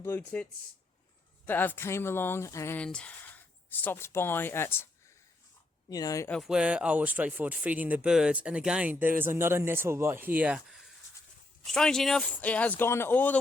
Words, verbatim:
blue tits that I've came along and stopped by at, you know, of where I was straightforward feeding the birds. And again, there is another nettle right here. Strange enough, it has gone all the